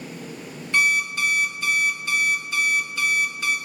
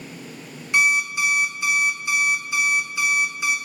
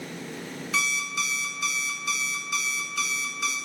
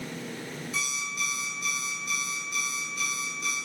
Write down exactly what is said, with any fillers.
(no speech)